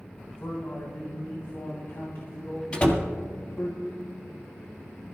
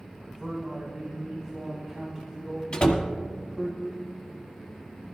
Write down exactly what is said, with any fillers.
Turn right, and you on the county field quickly.